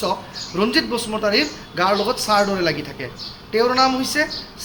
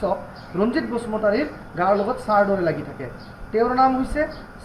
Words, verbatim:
ৰঞ্জিত বসুমতাৰীৰ গাৰ লগত চাৰ দৰে লাগি থাকে। তেওঁৰ নাম হৈছে